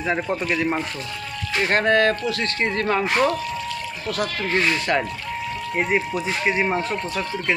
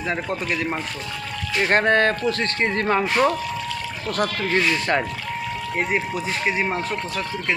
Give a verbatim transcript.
এখানে কত কেজি মাংস? এখানে পঁচিশ কেজি মাংস, পঁচাত্তর কেজি চাল। এই যে পঁচিশ কেজি মাংস, পঁচাত্তর কেজি